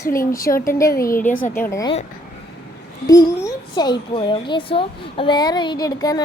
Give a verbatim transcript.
Sling ഷോട്ടിൻ്റെ video സത്യം ഉടനെ delete ആയിപ്പോയി. ഓക്കെ, സോ വേറെ വീഡിയോ എടുക്കാൻ